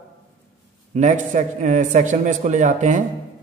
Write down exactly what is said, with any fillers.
Next section में इसको ले जाते हैं।